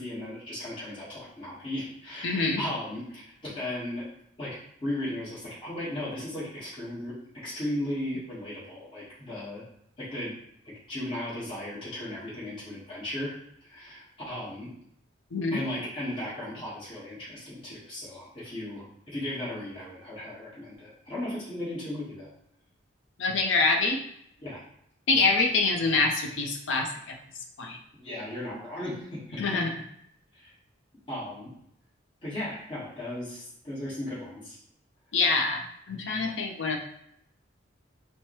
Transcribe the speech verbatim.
and then it just kind of turns out to like not be. Mm-hmm. Um, but then like rereading it was just like, oh wait, no, this is like extremely extremely relatable. Like the like the like juvenile desire to turn everything into an adventure. Um, mm-hmm. and like and the background plot is really interesting too. So if you if you gave that a read, I would I would highly recommend it. I don't know if it's been made into a movie though. Nothing or Abby? Yeah. I think everything is a masterpiece classic at this point. Yeah, you're not wrong. um, but yeah, no, those those are some good ones. Yeah, I'm trying to think what